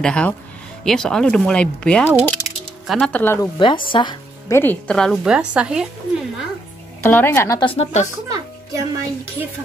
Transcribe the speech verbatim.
Padahal ya soalnya udah mulai bau karena terlalu basah. Beri, terlalu basah ya. Mama. Telurnya nggak netes-netes. Jangan main